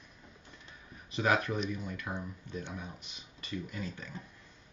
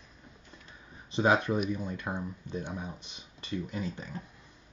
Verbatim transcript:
So that's really the only term that amounts to anything.